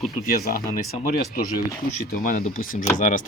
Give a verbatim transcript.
Тут є загнаний саморіз, теж його відкручуєте. У мене, допустимо, вже зараз